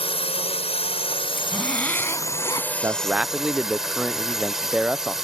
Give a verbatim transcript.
Thus rapidly did the current of events bear us off.